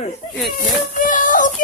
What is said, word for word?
It, it,